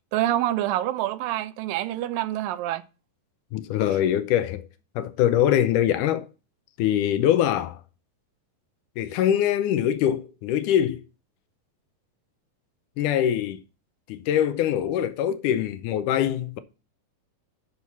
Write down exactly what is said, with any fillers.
Tôi không không được học lớp một lớp hai, tôi nhảy lên lớp năm tôi học rồi. Trả lời ok. Thôi, tôi đố đây đơn giản lắm. Thì đố bà, thì thân em nửa chuột nửa chim, ngày thì treo chân ngủ, là tối tìm ngồi bay.